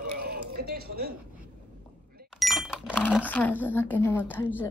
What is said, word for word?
サイズだけのは足りず。